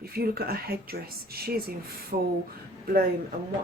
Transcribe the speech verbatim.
If you look at her headdress, she is in full bloom, and what